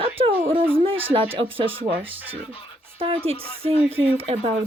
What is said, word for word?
Zaczął rozmyślać o przeszłości. Started thinking about